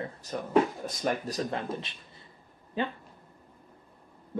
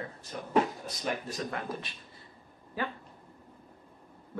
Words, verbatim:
So a slight disadvantage. Yeah.